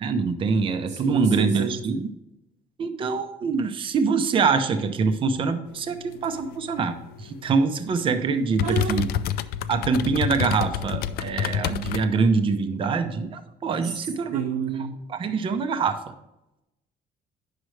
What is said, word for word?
né? Não tem, é, é tudo um Sim, sim, grande sim. artigo. Então, se você acha que aquilo funciona, se aquilo passa a funcionar. Então, se você acredita que a tampinha da garrafa é a, a grande divindade, ela pode se tornar Sim. a religião da garrafa.